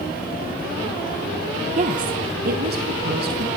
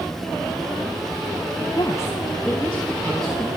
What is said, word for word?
Yes, it was proposed for